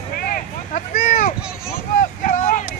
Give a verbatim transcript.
Hatfield! Move up, get up!